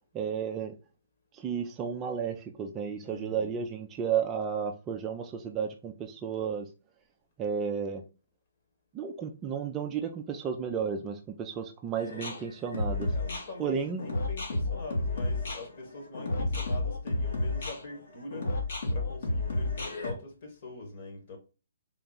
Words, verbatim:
é, que são maléficos, né? Isso ajudaria a gente a, a forjar uma sociedade com pessoas, é, não, com- não, não diria com pessoas melhores, mas com pessoas com mais bem intencionadas. É, talvez Porém, nem bem intencionadas, mas as pessoas mal intencionadas teriam menos abertura para conseguir prejudicar outras pessoas, né? Então